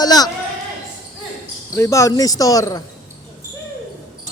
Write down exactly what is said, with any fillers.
Wala. Rebound, Nestor.